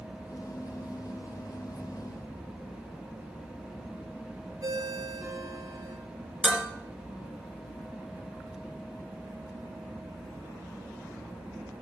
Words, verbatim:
(no speech)